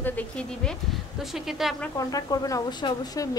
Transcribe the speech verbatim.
দেখিয়ে দিবে। তো সেক্ষেত্রে আপনারা কন্ট্যাক্ট করবেন অবশ্যই অবশ্যই